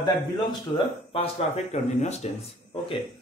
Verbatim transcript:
that belongs to the past perfect continuous tense. Okay.